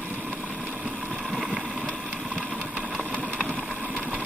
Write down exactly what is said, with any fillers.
(no speech)